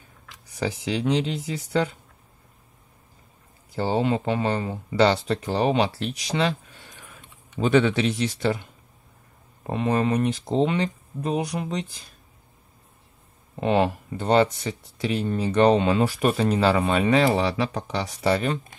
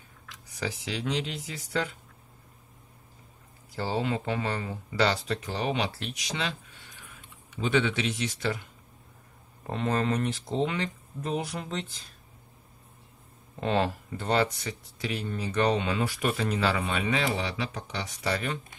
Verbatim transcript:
Соседний резистор. Килоома, по-моему. Да, сто килоом, отлично. Вот этот резистор, по-моему, низкооумный должен быть. О, двадцать три мегаома. Ну, что-то ненормальное. Ладно, пока оставим.